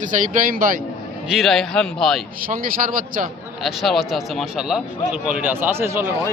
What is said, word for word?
আচ্ছা ইব্রাহিম ভাই, জি রায়হান ভাই, সঙ্গে সার বাচ্চা, এক সার বাচ্চা আছে মাশাআল্লাহ, সুন্দর কোয়ালিটি আছে আছে চলে